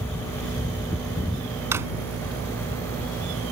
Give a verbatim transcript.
(no speech)